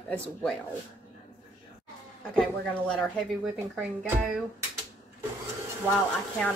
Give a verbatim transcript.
as well. Okay, we're going to let our heavy whipping cream go while I count